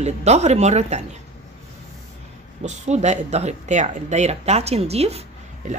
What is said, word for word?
للظهر مرة تانية. بصوا ده الظهر بتاع الدايرة بتاعتي نضيف،